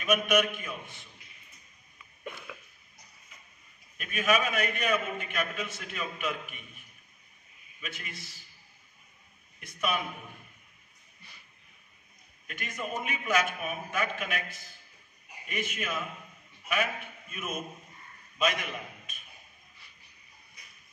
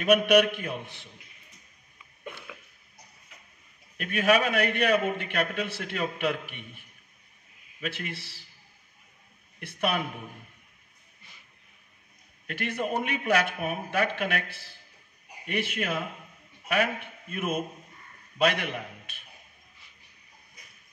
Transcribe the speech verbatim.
even Turkey also. If you have an idea about the capital city of Turkey, which is Istanbul, it is the only platform that connects Asia and Europe by the land.